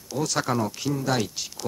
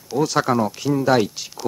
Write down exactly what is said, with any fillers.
大阪の金田一